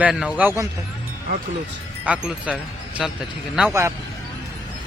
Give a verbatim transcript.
ब्याण्णव. गाव कोणतं? अकलूज. अकलूजचा का? चालतं, ठीक आहे. नाव काय आपलं?